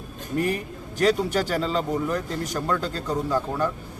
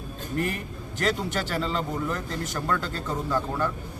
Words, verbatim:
मी जे तुमच्या चॅनलला बोललो आहे ते मी शंभर टक्के करून दाखवणार.